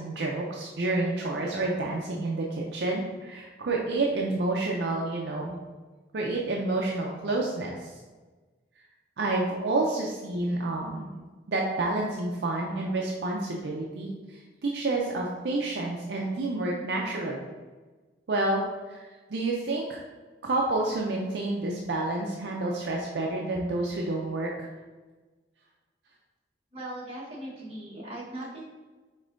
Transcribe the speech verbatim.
jokes during chores or dancing in the kitchen create emotional, you know, create emotional closeness. I've also seen um, that balancing fun and responsibility teaches of patience and teamwork naturally. Well, do you think couples who maintain this balance handle stress better than those who don't work? Well, definitely. I've noticed